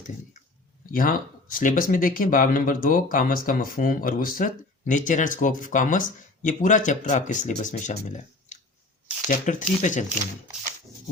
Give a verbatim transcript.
यहाँ सिलेबस में देखें बाब नंबर दो कॉमर्स का मफहूम और वुसअत, nature and scope of commerce, ये पूरा चैप्टर आपके सिलेबस में शामिल है। चैप्टर थ्री पे चलते हैं।